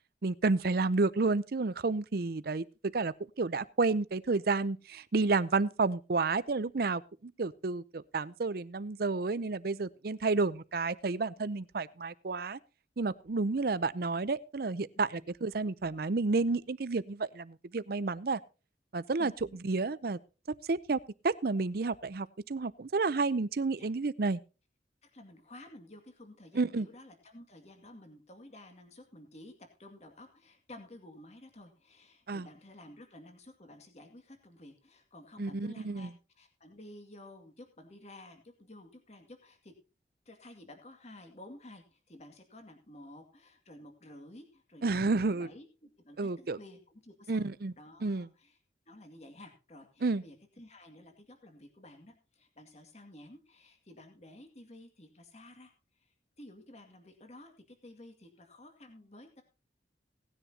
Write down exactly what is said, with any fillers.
Mình cần phải làm được luôn, chứ còn không thì đấy, với cả là cũng, kiểu, đã quen cái thời gian đi làm văn phòng quá ấy, tức là lúc nào cũng, kiểu, từ, kiểu, tám giờ đến năm giờ ấy, nên là bây giờ tự nhiên thay đổi một cái thấy bản thân mình thoải mái quá. Nhưng mà cũng đúng như là bạn nói đấy, tức là hiện tại là cái thời gian mình thoải mái, mình nên nghĩ đến cái việc như vậy là một cái việc may mắn và và rất là trộm vía và sắp xếp theo cái cách mà mình đi học đại học với trung học cũng rất là hay, mình chưa nghĩ đến cái việc này. Tức là mình khóa mình vô cái khung thời Ừm, gian ừm. biểu đó là trong thời gian đó mình tối đa năng suất, mình chỉ tập trung đầu óc trong cái guồng máy đó thôi, thì À. bạn sẽ làm rất là năng suất và bạn sẽ giải quyết hết công việc. Còn không bạn cứ lan man, Ừm. bạn đi vô một chút, bạn đi ra một chút, vô một chút, ra một chút thì tr thay vì bạn có hai bốn hai thì bạn sẽ có nà một, rồi một rưỡi, rồi năm, rồi bảy, thì bạn tới Ừ, tới kiểu khuya cũng chưa có ừm, xong. ừm, Đó, ừm. nó là như vậy ha. Rồi, Ừm. bây giờ cái thứ hai nữa là cái góc làm việc của bạn đó, bạn sợ xao nhãng thì bạn để ti vi thiệt là xa ra. Thí dụ như cái bàn làm việc ở đó thì cái ti vi thiệt là khó khăn với t